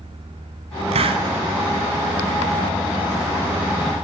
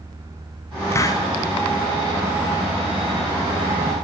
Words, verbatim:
(no speech)